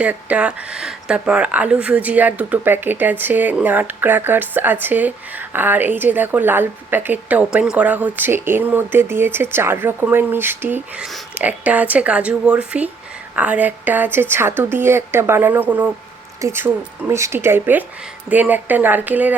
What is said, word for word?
একটা, তারপর আলু ভুজিয়ার দুটো প্যাকেট আছে, নাট ক্র্যাকার্স আছে, আর এই যে দেখো লাল প্যাকেটটা ওপেন করা হচ্ছে, এর মধ্যে দিয়েছে চার রকমের মিষ্টি, একটা আছে কাজু বরফি, আর একটা আছে ছাতু দিয়ে একটা বানানো কোনো কিছু মিষ্টি টাইপের, দেন একটা নারকেলের